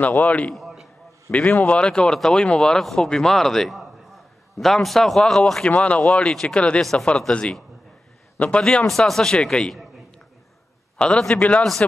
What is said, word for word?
نغواړي بیبي مبارک ورته وی مبارک خو بیمار دی دا امسا خو هغه وخت کې ما نه غواړي چې کله دې سفر ته ځي نو په دې امسا څه شی کوي حضرت بلال سے